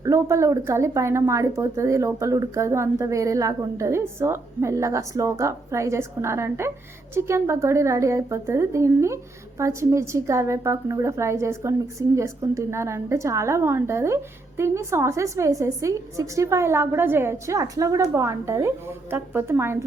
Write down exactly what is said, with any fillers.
లోపల ఉడకాలి, పైన మాడిపోతుంది, లోపల ఉడకదు, అంత వేరేలాగా ఉంటుంది. సో మెల్లగా స్లోగా ఫ్రై చేసుకున్నారంటే చికెన్ పకోడీ రెడీ అయిపోతుంది. దీన్ని పచ్చిమిర్చి కరివేపాకును కూడా ఫ్రై చేసుకొని మిక్సింగ్ చేసుకుని తిన్నారంటే చాలా బాగుంటుంది. దీన్ని సాసెస్ వేసేసి సిక్స్టీ ఫైవ్ లాగా కూడా చేయొచ్చు, అట్లా కూడా బాగుంటుంది. కాకపోతే మా ఇంట్లో